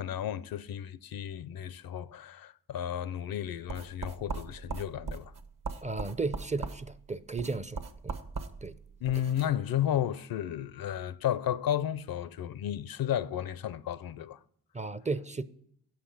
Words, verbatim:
很难忘，就是因为基于你那时候，呃，努力了一段时间获得的成就感，对吧？呃，对，是的，是的，对，可以这样说，嗯，对。嗯，那你之后是呃，照高高中时候就你是在国内上的高中，对吧？啊，对，是